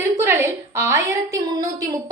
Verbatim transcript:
திருக்குறளில் ஆயிரத்தி முன்னூத்தி முப்பது